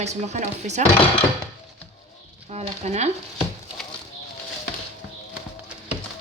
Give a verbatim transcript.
Semua kan office haala kana